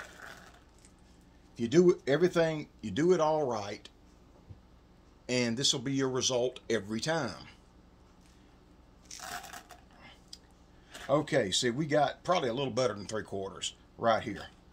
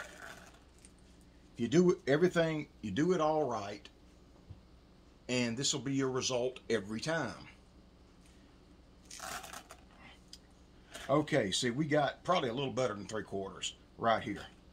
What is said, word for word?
You do everything, you do it all right, and this will be your result every time. Okay, see, we got probably a little better than three quarters right here.